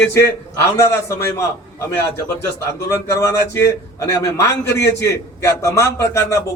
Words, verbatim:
છે આવનારા સમયમાં અમે આ જબરજસ્ત આંદોલન કરવાના છીએ અને અમે માંગ કરીએ છીએ કે આ તમામ પ્રકારના